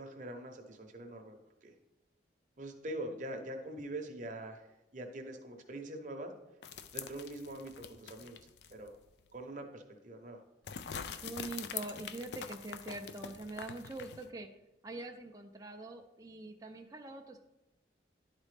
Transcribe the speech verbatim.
va a generar una satisfacción enorme, porque, pues, te digo, ya ya convives y ya ya tienes como experiencias nuevas dentro de un mismo ámbito con tus amigos, pero con una perspectiva nueva. Qué bonito. Y fíjate que sí es cierto. O sea, me da mucho gusto que hayas encontrado y también jalado tus